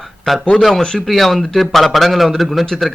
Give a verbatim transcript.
தற்போது அவங்க ஸ்ரீபிரியா வந்துட்டு பல படங்களை வந்துட்டு குணச்சித்திர